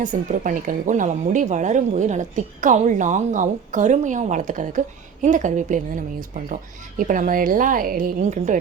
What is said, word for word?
Improve பண்ணிக்கிறதுக்கும் நம்ம முடி வளரும் போது நல்லா திக்காகவும் லாங்காகவும் கருமையாகவும் வளர்த்துக்கிறதுக்கு இந்த கருவேப்பிலை வந்து நம்ம யூஸ் பண்ணுறோம். இப்போ நம்ம எல்லா இன்க்ரிடியும்